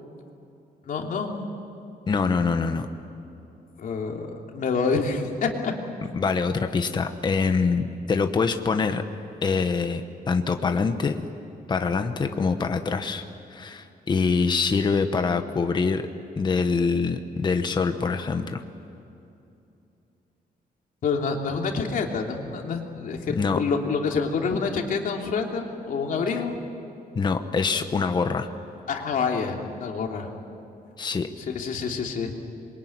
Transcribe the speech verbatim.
No, no. No, no, no, no, no. Uh, me doy. Vale, otra pista. Em, te lo puedes poner eh, tanto para adelante, para adelante como para atrás. Y sirve para cubrir del, del sol, por ejemplo. Pero no, no es una chaqueta, ¿no? No, no, es que No, lo, lo que se me ocurre es una chaqueta, un suéter o un abrigo. no, es una gorra. Ah, vaya, una gorra. Sí. Sí, sí, sí, sí, sí.